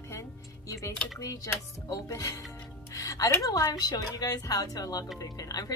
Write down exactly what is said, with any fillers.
pin, you basically just open I don't know why I'm showing you guys how to unlock a fake pin. I'm pretty